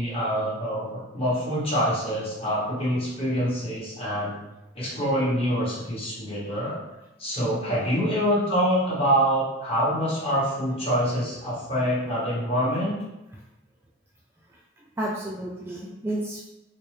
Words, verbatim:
uh, uh, more food choices, uh, cooking experiences, and exploring new recipes together. So, have you ever thought about how much our food choices affect uh, the environment? Absolutely. It's